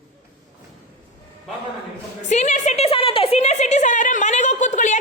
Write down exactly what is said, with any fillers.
Senior citizen ಅಂತ senior citizen ಆದ್ರೆ ಮನೆಗೆ ಕೂತ್ಕೊಳ್ಳಿ.